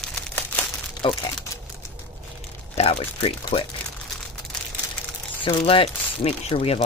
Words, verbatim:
Okay. That was pretty quick. So let's make sure we have